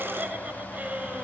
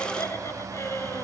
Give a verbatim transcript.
(no speech)